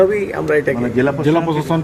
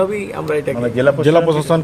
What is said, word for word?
আমরা এটাকে জেলা প্রশাসন